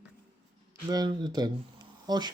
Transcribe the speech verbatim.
ten osiem.